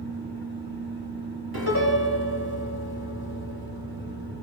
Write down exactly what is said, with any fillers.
(no speech)